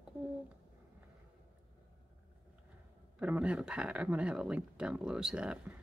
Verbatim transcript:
Cool. But I'm gonna have a pack. I'm gonna have a link down below to that.